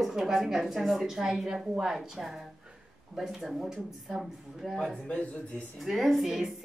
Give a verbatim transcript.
kutsvaira kuwacha kubatidza moto kudzisa mvura dzese